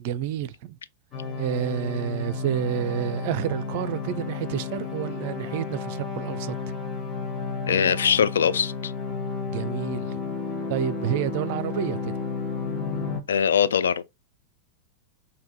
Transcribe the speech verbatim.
جميل. آه في آخر القارة كده ناحية الشرق ولا ناحيتنا في الشرق الأوسط؟ آه في الشرق الأوسط. جميل. طيب هي دولة عربية كده؟ اه آه، دولار.